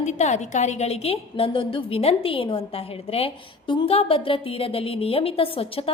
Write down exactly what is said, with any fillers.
ಸಂಬಂಧಿತ ಅಧಿಕಾರಿಗಳಿಗೆ ನನ್ನೊಂದು ವಿನಂತಿ ಏನು ಅಂತ ಹೇಳಿದ್ರೆ, ತುಂಗಾಭದ್ರಾ ತೀರದಲ್ಲಿ ನಿಯಮಿತ ಸ್ವಚ್ಛತಾ